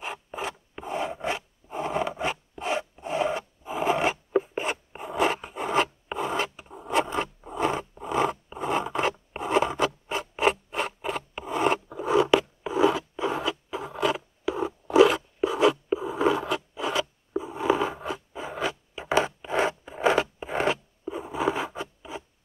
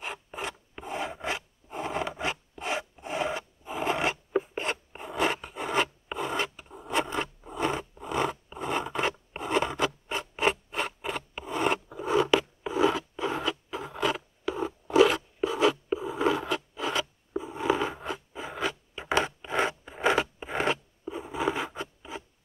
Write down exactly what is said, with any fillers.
(no speech)